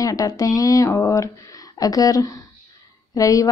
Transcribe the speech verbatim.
हटाते हैं। और अगर रविवार